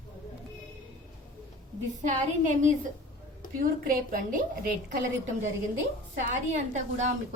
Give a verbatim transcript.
The sari name is pure crepe అండి. Red colour ఇవ్వడం జరిగింది. శారీ అంతా కూడా మీకు